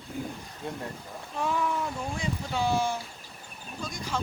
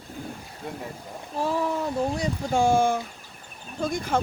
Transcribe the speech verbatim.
그런 날씨야. 아, 너무 예쁘다. 거기 가